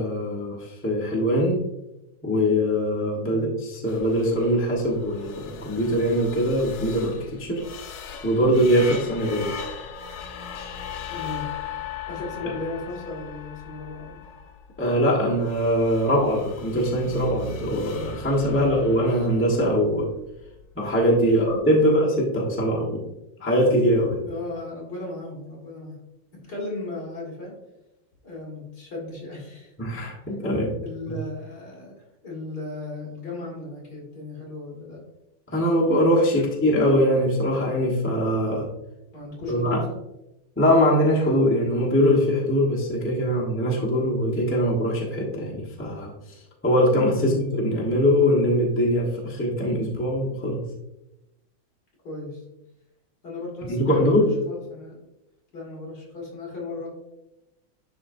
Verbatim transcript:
في حلوان، وبادرس بادرس علوم الحاسب والكمبيوتر يعني وكده، الكمبيوتر اركتكتشر، وبرضه دي آخر سنة ليا. مم. آخر سنة اللي هي خمسة ولا سنة رابعة؟ آه لا، أنا رابعة كمبيوتر ساينس رابعة. خمسة بقى لو أنا هندسة أو أو حاجات دي، طب بقى ستة أو سبعة، حاجات كتير أوي. اه، ربنا معاهم ربنا معاهم. اتكلم عادي فاهم. آه، ما تشدش يعني. تمام. ال ال الجامعة عاملة معاك ايه؟ الدنيا حلوة ولا لأ؟ أنا ما بروحش كتير أوي يعني بصراحة، يعني ف ما عندكوش حضور صح؟ لا، ما عندناش حضور يعني. هما بيقولوا اللي فيه حضور، بس كده كده ما عندناش حضور، وكده كده ما بروحش في حتة يعني. ف هو الكام اسسمنت اللي بنعمله ونلم الدنيا في آخر كام أسبوع وخلاص. كويس. أنا برضو نفس عندكوا الكلام، ما حضور؟ بروحش خالص أنا. لا، ما بروحش خالص. أنا آخر مرة